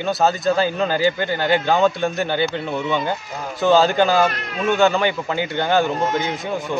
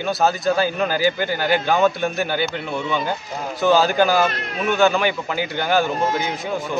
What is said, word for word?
இன்னும் சாதிச்சா தான் இன்னும் நிறைய பேர் நிறைய கிராமத்துலேருந்து நிறைய பேர் இன்னும் வருவாங்க. ஸோ அதுக்கான முன்னுதாரணமாக இப்போ பண்ணிகிட்டு இருக்காங்க. அது ரொம்ப பெரிய விஷயம். ஸோ